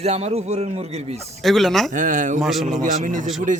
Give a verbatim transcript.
আমার উপরের মুরগির বীজ এগুলা না? হ্যাঁ, মাশাআল্লাহ, আমি নিজে ফুটে